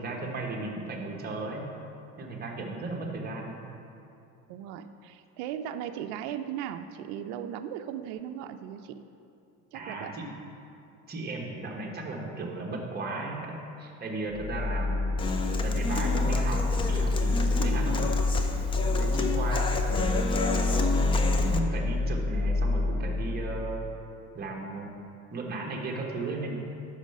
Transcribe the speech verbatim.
ra sân bay thì mình cũng phải ngồi chờ ấy, nên thành ra kiểu nó rất là mất thời gian. Đúng rồi. Thế dạo này chị gái em thế nào? Chị lâu lắm rồi không thấy nó gọi gì cho chị. Chắc là À, bận. chị chị em dạo này chắc là kiểu là bận quá ấy. Tại vì là thật ra là đợt cái bài mà mình học thì học tiếng Hàn Quốc, thế chị qua lại cũng phải đi trực này, xong rồi cũng phải đi ờ, làm luận án này kia các thứ ấy, nên